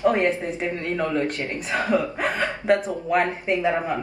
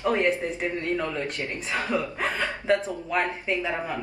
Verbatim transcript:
Oh yes, there's definitely no load shedding, so that's one thing that I'm not